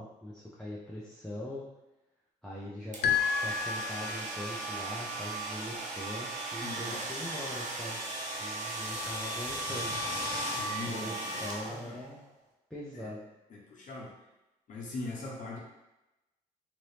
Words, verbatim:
começou a cair a pressão, aí ele já foi ficar sentado um tempo lá, quase vomitou, e ele foi embora, sabe? E não tava aguentando. Então é pesado. É, é puxado. Mas assim, essa parte